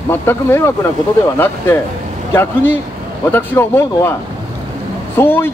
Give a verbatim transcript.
全く迷惑なことではなくて、逆に私が思うのは、そういった